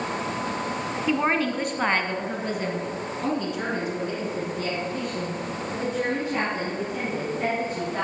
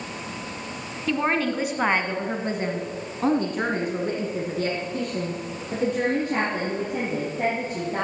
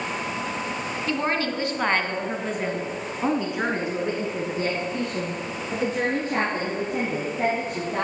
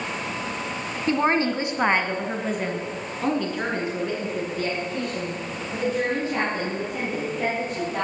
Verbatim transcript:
He wore an English flag over her bosom. Only Germans were witnesses of the execution, but the German chaplain who attended said that she died.